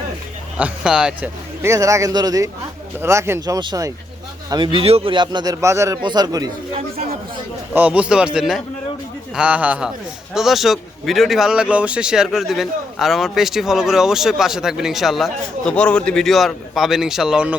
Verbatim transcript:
আচ্ছা ঠিক আছে, রাখেন দরদি, রাখেন, সমস্যা নাই। আমি ভিডিও করি, আপনাদের বাজারের প্রচার করি। ও বুঝতে পারছেন না? হ্যাঁ হ্যাঁ হ্যাঁ। তো দর্শক, ভিডিওটি ভালো লাগলে অবশ্যই শেয়ার করে দিবেন, আর আমার পেজটি ফলো করে অবশ্যই পাশে থাকবেন ইনশাআল্লাহ। তো পরবর্তী ভিডিও আর পাবেন ইনশাআল্লাহ অন্য